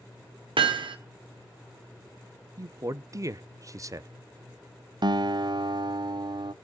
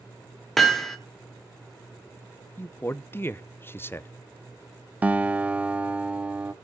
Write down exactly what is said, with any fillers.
"You poor dear," she said.